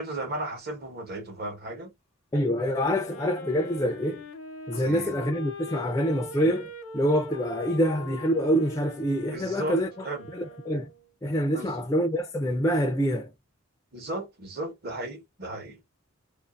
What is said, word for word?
زي ما انا حاسبهم متعته، فاهم حاجه؟ ايوه ايوه، عارف عارف بجد زي ايه؟ زي الناس مم. الاغاني اللي بتسمع اغاني مصريه، اللي هو بتبقى ايه ده، دي حلوه قوي مش عارف ايه. احنا بقى بالظبط. كذلك برضه في الافلام، احنا بنسمع افلام بس بننبهر بيها. بالظبط بالظبط، ده حقيقي ده حقيقي.